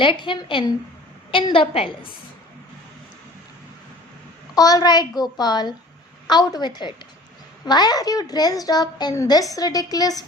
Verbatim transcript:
let him in in the palace. All right, Gopal, out with it. Why are you dressed up in this ridiculous